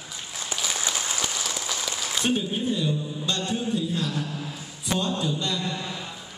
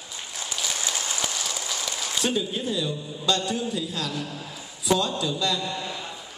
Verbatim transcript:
Xin được giới thiệu bà Trương Thị Hạnh, Phó trưởng ban.